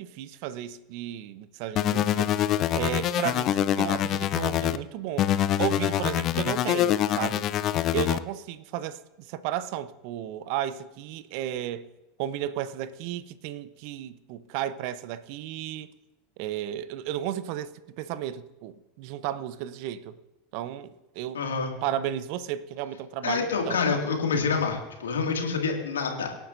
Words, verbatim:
difícil fazer isso de mixagem. É, pra mim, é muito bom. Ouvindo, por exemplo, eu não tenho, sabe? Eu não consigo fazer essa separação. Tipo, ah, isso aqui é, combina com essa daqui, que tem que tipo, cai pra essa daqui. É, eu, eu não consigo fazer esse tipo de pensamento, tipo, de juntar música desse jeito. Então, eu Aham. parabenizo você, porque realmente é um trabalho. É, então, tão cara, eu comecei a amar. Tipo, eu realmente não sabia nada.